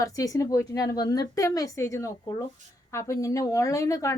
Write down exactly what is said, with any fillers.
പർച്ചേസിന് പോയിട്ട് ഞാൻ വന്നിട്ടേ മെസ്സേജ് നോക്കുള്ളൂ. അപ്പോൾ ഇങ്ങനെ ഓൺലൈനിൽ